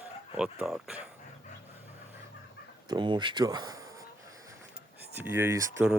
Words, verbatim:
отак. Тому що з цієї сторони